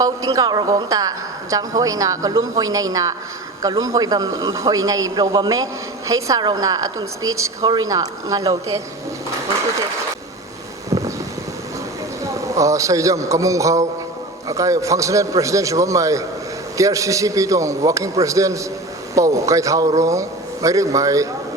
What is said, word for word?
Pau tingka orgong ta jang hoi na kalum hoi nei na kalum hoi bam hoi nei ro bam me hei sa ro na atung speech hori na ngalo te te a saijam kamung khau akai functional president shubam mai T R C C P tong working president pau kai thau rong mai ring mai